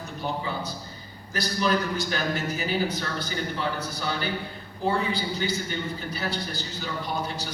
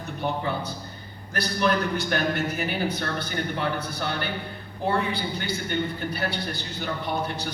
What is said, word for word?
the block grants. This is money that we spend maintaining and servicing a divided society, or using police to deal with contentious issues that our politics